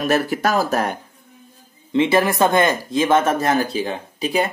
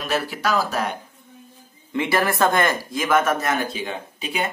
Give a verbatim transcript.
अंदर कितना होता है, मीटर में सब है, ये बात आप ध्यान रखिएगा, ठीक है।